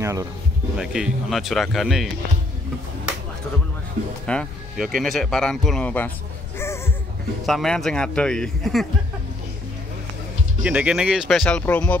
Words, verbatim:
Allora, lagi ana juragane. Hah? Ya kene sik paranku lho, Mas. Sampean sing ado iki. Iki ndek kene iki spesial promo